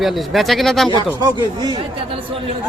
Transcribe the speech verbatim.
বেচা কিনা দাম কত?